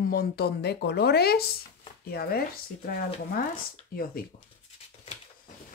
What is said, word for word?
Un montón de colores y a ver si trae algo más y os digo.